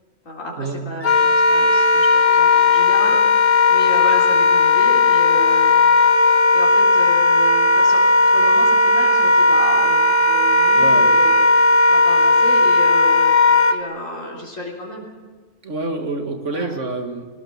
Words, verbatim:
Enfin, après c'est pas c'est pas c'est pas je porte en général, mais heu, voilà, ça m'est arrivé et heu et en fait, heu, enfin sur sur le moment ça fait mal parce qu'on se dit: «Bah, on est peut-être, heu, Ouais, nuls, ouais. heu, on va pas avancer» et heu et ben, j'y suis allée quand même. Ouais, au au au collège, Donc hem